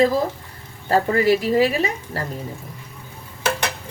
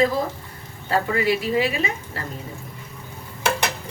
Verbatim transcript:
দেবো, তারপরে রেডি হয়ে গেলে নামিয়ে নেব।